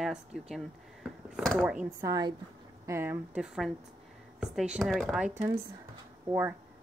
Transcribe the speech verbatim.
desk. You can store inside um, different stationary items or